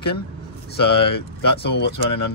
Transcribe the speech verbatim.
So that's all what's running under